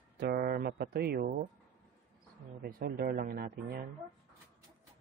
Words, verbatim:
After mapatuyo, so resolder lang natin yan.